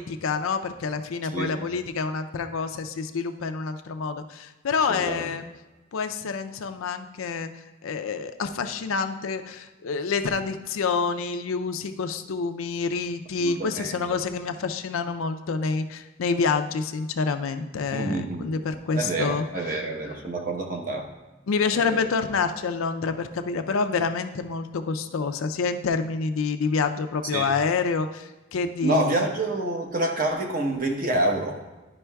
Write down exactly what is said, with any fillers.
politica, no? Perché alla fine sì, poi sì. la politica è un'altra cosa e si sviluppa in un altro modo, però è, può essere insomma anche eh, affascinante, eh, le tradizioni, gli usi, i costumi, i riti, queste sono cose che mi affascinano molto nei, nei viaggi sinceramente, mm-hmm. quindi per questo... È vero, è vero, è vero, sono d'accordo con te. Mi piacerebbe tornarci a Londra per capire, però è veramente molto costosa, sia in termini di, di viaggio proprio sì. aereo che di... No, viaggio te la cavi con venti euro.